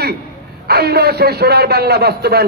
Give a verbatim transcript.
আমরা সেই সোনার বাংলা বাস্তবায়ন